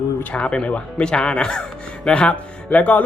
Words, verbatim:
ช้าไปไหมวะไม่ช้านะนะครับแล้วก็